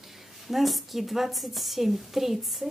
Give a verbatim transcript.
Носки двадцать семь тридцать.